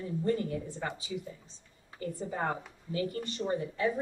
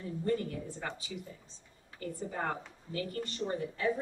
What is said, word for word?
And winning it is about two things. It's about making sure that every